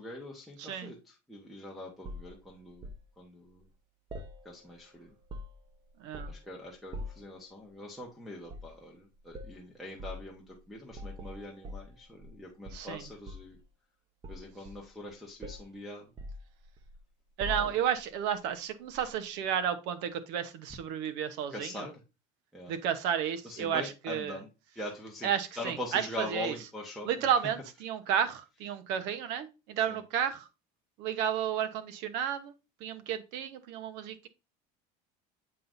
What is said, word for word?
Fogueiro assim está feito. E, e já dá para beber quando, quando ficasse mais frio. É. Acho, que era, acho que era o que eu fazia em relação, em relação à comida, pá, olha. E ainda havia muita comida, mas também como havia animais, olha, ia comendo pássaros e de vez em quando na floresta se visse um veado. Não, eu acho, lá está, se eu começasse a chegar ao ponto em que eu tivesse de sobreviver sozinho, caçar? Yeah. De caçar isso, assim, eu acho que... Yeah, tipo assim, acho que sim, não posso acho jogar que literalmente tinha um carro, tinha um carrinho, né? Entrava sim. no carro, ligava o ar-condicionado, punha-me quentinho, punha uma musiquinha.